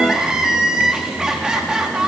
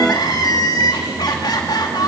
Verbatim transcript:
(no speech)